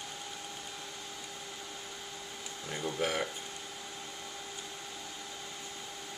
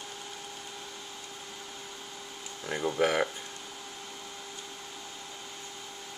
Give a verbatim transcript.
Let me go back.